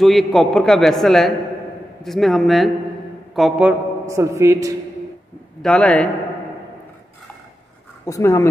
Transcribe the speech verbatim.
जो ये कॉपर का वेसल है जिसमें हमने कॉपर सल्फेट डाला है उसमें हम